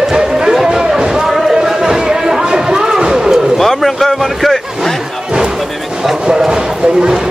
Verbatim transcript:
Var mı yankaya manıkay?